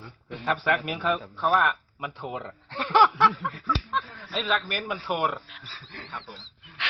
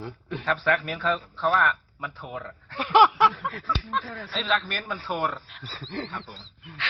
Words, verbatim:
ถ้าภาษาเขมรเขาเขาว่ามันโทรไอ้ภาษาเขมรมันโทรครับผม